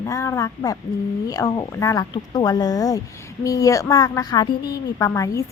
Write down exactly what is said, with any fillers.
น่ารักแบบนี้โอ้โหน่ารักทุกตัวเลยมีเยอะมากนะคะที่นี่มีประมาณยี่สิบ